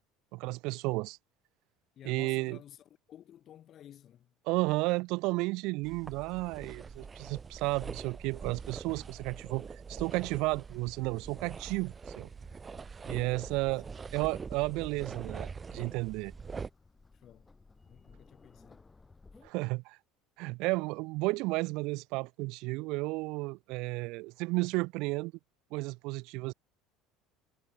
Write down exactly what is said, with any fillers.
com aquelas pessoas. E a nossa E tradução é outro tom para isso, né? aham, é totalmente lindo. Ai, você precisa, sabe, não sei o quê, para as pessoas que você cativou. Estou cativado por você. Não, eu sou cativo seu. E essa é uma, é uma beleza, né, de entender. Show. Nu- Nunca tinha pensado. É bom demais bater esse papo contigo. Eu é, sempre me surpreendo com coisas positivas.